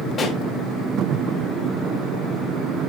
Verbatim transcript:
(no speech)